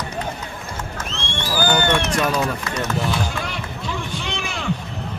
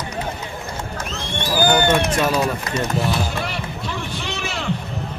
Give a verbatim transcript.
Bahadır Cəlalov geldi.